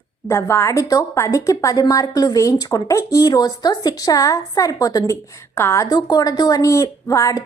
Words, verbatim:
వాడితో పదికి పది మార్కులు వేయించుకుంటే ఈ రోజుతో శిక్ష సరిపోతుంది. కాదు కూడదు అని వాడి